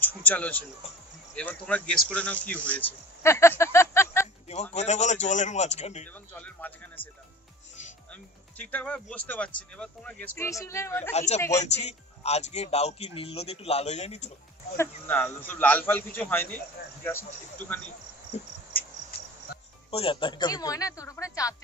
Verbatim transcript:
ছুচালো ছিল। এবার তোমরা গেস করে নাও কি হয়েছে। এবং কথা বলে জলের মাঝখানে, এবং জলের মাঝখানে সেটা আমি ঠিকঠাক ভাবে বুঝতে পারছি না। এবার তোমরা গেস করে নাও। আচ্ছা বলছি আজকে ডাউকি নীল নদী একটু লাল হয়ে যায়নি তো? না সব লাল ফাল কিছু হয়নি, জাস্ট একটুখানি हो जाता है कभी।